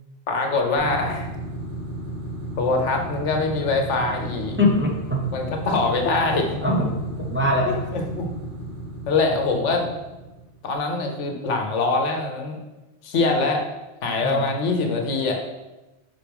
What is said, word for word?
ปรากฏว่าโทรทัศน์มันก็ไม่มี Wi-Fi อีก มันก็ต่อไม่ได้ผมว่าแล้วนั่นแหละผมก็ตอนนั้นเนี่ยคือหลังร้อนแล้วนั้นเครียดแล้วหายประมาณยี่สิบนาทีอ่ะ